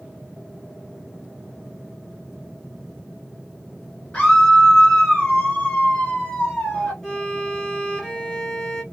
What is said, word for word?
(no speech)